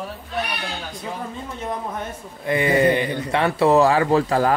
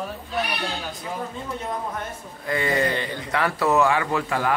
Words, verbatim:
¿Qué conmigo llevamos a eso? Eh, tanto árbol talado.